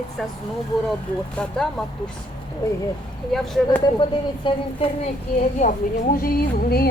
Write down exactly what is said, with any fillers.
Це знову робота, да, матусь? Ой, я вже ви подивіться в інтернеті яблуню, може її в глину.